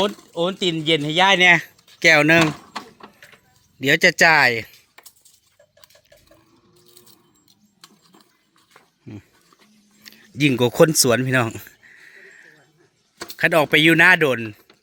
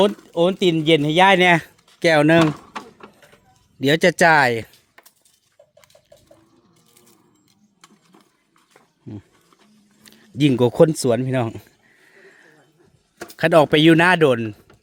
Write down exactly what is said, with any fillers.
โอนโอนตีนเย็นให้ย่ายเนี่ยแก้วหนึ่งเดี๋ยวจะจ่ายยิ่งกว่าคนสวนพี่น้องขันออกไปอยู่หน้าโดน